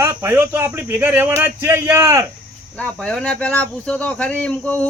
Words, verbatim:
ભાઈઓ તો આપણી ભેગા રહેવાના જ છે યાર. ના ભાઈઓને પેલા પૂછો તો ખરી એમ કહું.